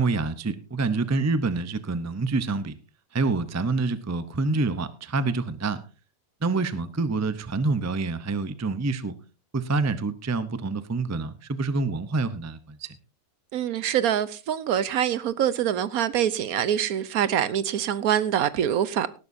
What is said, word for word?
或哑剧，我感觉跟日本的这个能剧相比，还有咱们的这个昆剧的话，差别就很大。那为什么各国的传统表演还有这种艺术会发展出这样不同的风格呢？是不是跟文化有很大的关系？嗯，是的，风格差异和各自的文化背景啊、历史发展密切相关的。比如法